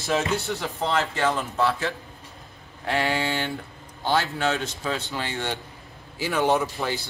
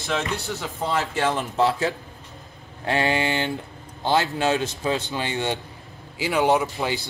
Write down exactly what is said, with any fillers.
So this is a five gallon bucket, and I've noticed personally that in a lot of places